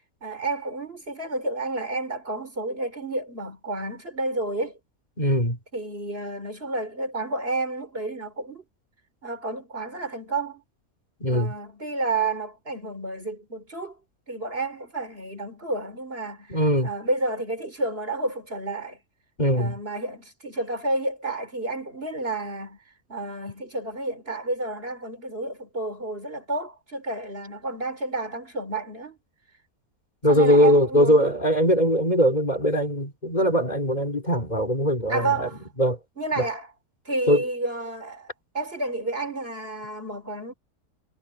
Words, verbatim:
À, em cũng xin phép giới thiệu với anh là em đã có một số những cái kinh nghiệm mở quán trước đây rồi ấy. Ừ. Thì à, nói chung là những cái quán của em lúc đấy thì nó cũng à, có những quán rất là thành công. À, Ừ. tuy là nó cũng ảnh hưởng bởi dịch một chút thì bọn em cũng phải đóng cửa, nhưng mà Ừ. à, bây giờ thì cái thị trường nó đã hồi phục trở lại. Ừ. À, mà hiện thị trường cà phê hiện tại thì anh cũng biết là à, thị trường cà phê hiện tại bây giờ nó đang có những cái dấu hiệu phục hồi rất là tốt, chưa kể là nó còn đang trên đà tăng trưởng mạnh nữa. Rồi Cho rồi nên là rồi em rồi cũng rồi rồi, muốn. anh anh biết anh anh biết rồi, nhưng mà bên anh cũng rất là bận, anh muốn em đi thẳng vào cái mô hình của À em. vâng, Em- vâng. như này Vâng. ạ. Thì Tôi. ờ, em xin đề nghị với anh là mở quán